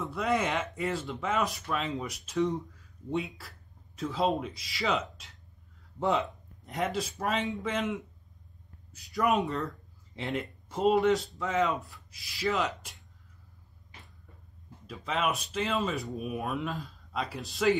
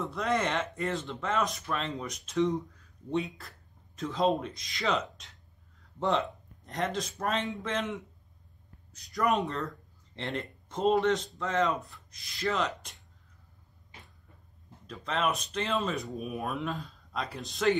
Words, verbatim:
That is the bow spring was too weak to hold it shut. But had the spring been stronger and it pulled this valve shut, the valve stem is worn. I can see